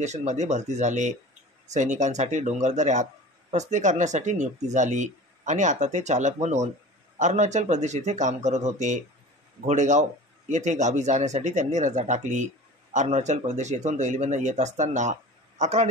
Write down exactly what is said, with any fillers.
स्टेशनमध्ये भरती झाले. सैनिकांसाठी डोंगरदऱ्यात रस्ते करण्यासाठी नियुक्ती झाली आणि आता ते चालक म्हणून अरुणाचल प्रदेश येथे काम करत होते. घोडेगाव येथे गावी जाण्यासाठी त्यांनी रजा टाकली. अरुणाचल प्रदेश येथून रेल्वेने येत असताना अकरा